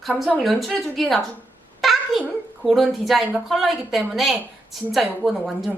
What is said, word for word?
감성을 연출해주기엔 아주 딱인 그런 디자인과 컬러이기 때문에 진짜 요거는 완전